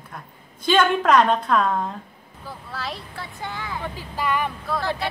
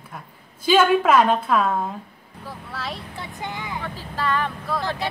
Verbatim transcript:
ค่ะชื่อพี่ปลานะคะกดไลค์กดแชร์กดติดตามกด